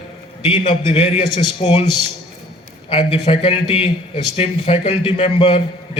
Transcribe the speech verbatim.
dean of the various schools and the faculty, esteemed faculty member,